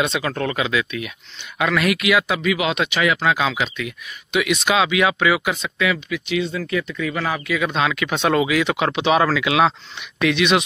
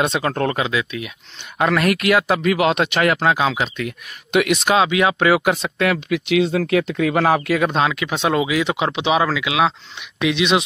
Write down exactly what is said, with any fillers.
तरह से कंट्रोल कर देती है, और नहीं किया तब भी बहुत अच्छा ही अपना काम करती है। तो इसका अभी आप प्रयोग कर सकते हैं। पच्चीस दिन के तकरीबन आपकी अगर धान की फसल हो गई तो खरपतवार अब निकलना तेजी से